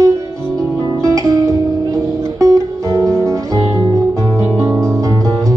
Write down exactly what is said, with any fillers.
(no speech)